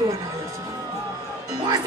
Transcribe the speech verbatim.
What's